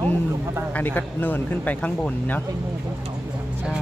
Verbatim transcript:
อันนี้ก็เนินขึ้นไปข้างบนเนาะ